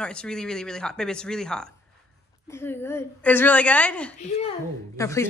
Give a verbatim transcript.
It's really, really, really hot. Baby, it's really hot. It's really good. It's really good? Yeah. No, please.